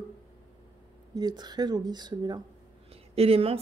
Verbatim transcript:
Il est très joli celui-là. Et les mains,